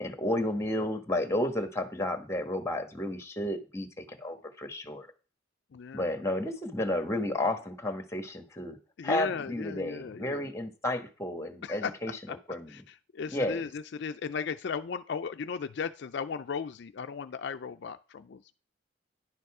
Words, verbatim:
and oil mills, like, those are the type of jobs that robots really should be taking over for sure. But, Yeah. no, this has been a really awesome conversation to have with Yeah, you yeah, today. yeah, yeah. Very insightful and educational for me. Yes, it is, Yes. yes, it is, and like I said, I want I wa you know, the Jetsons, I want Rosie, I don't want the iRobot from Will